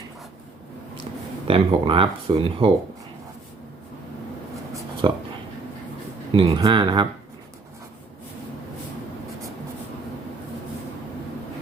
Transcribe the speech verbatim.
แต้มหกนะครับศูนย์หกสองหนึ่งห้านะครับ